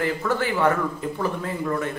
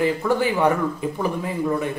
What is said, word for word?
குலதெய்வ அருள் எப்பொழுதுமே எங்களோட